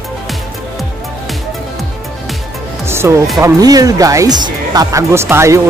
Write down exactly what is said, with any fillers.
So from here guys, tatagos tayo